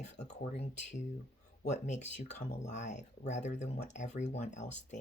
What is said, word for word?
according to what makes you come alive rather than what everyone else thinks.